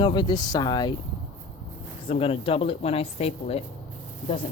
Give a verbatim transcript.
over this side because I'm going to double it when I staple it. It doesn't